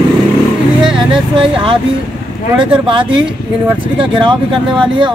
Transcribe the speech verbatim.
इसलिए N S U आई अभी थोड़ी देर बाद ही यूनिवर्सिटी का घेराव भी करने वाली है।